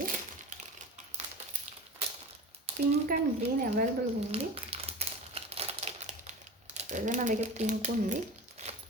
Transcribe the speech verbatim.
Pink and green అవైలబుల్గా ఉంది. Present నా దగ్గర పింక్ ఉంది.